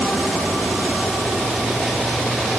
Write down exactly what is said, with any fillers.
(no speech)